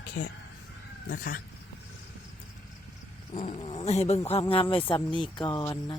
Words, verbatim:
แค่นะคะให้เบิ่งความงามไว้ซ้ำนี้ก่อนนะ